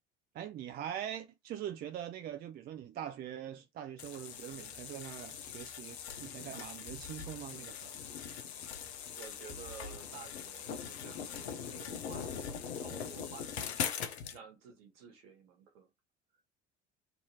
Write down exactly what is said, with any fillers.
哎，你还就是觉得那个，就比如说你大学大学生，或者是觉得每天在那儿学习，以前干嘛？你觉得轻松吗？那个时候？我觉得大学是我花让自己自学一门课，